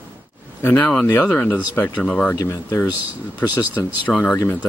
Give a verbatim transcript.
And now on the other end of the spectrum of argument, there's persistent, strong argument that